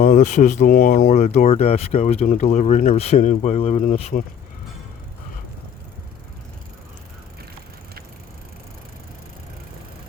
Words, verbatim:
Uh, this is the one where the DoorDash guy was doing a delivery. Never seen anybody living in this one.